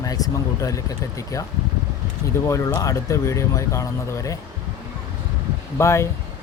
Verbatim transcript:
Maximum കൂട്ടുകാരിലേക്കൊക്കെ എത്തിക്കുക. ഇതുപോലുള്ള അടുത്ത വീഡിയോയുമായി കാണുന്നത് വരെ ബൈ.